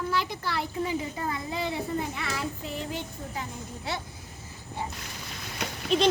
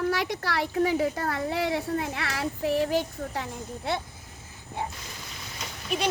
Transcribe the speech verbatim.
നന്നായിട്ട് കായ്ക്കുന്നുണ്ട് കേട്ടോ. നല്ല രസം തന്നെ. ആൻഡ് ഫേവറേറ്റ് ഫ്രൂട്ടാണ് എൻ്റെ ഇത്. ഇതിന്